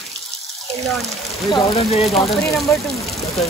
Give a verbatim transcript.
ये जॉर्डन ये Jordan number two